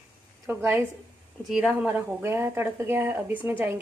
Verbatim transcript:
तो गाइस जीरा हमारा हो गया है, तड़क गया है। अब इसमें जाएंगे